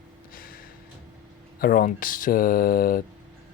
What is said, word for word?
around uh,